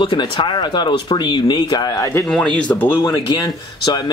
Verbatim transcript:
looking attire. I thought it was pretty unique. I, I didn't want to use the blue one again, so I